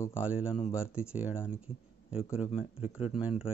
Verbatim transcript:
ఖాళీలను భర్తీ చేయడానికి రిక్రూట్మెంట్ రిక్రూట్మెంట్ డ్రైవ్